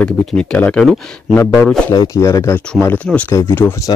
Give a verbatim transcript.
ግቢቱን ይቀላቀሉ ነባሮች ላይክ ያረጋችሁ ማለት ነው እስከ ቪዲዮ ፍጻሜ